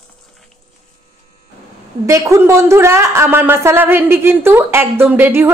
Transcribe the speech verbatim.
দেখুন বন্ধুরা, আমার মশলা ভেন্ডি কিন্তু একদম রেডি।